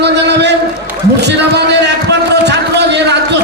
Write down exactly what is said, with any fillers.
জানাবেন মুর্শিদাবাদের একমাত্র ছাত্র যে রাজ্য